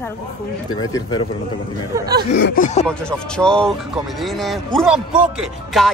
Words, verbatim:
Algo full. Te iba a decir cero, pero no tengo dinero. Bunches of choke, comidine. Urban Poke,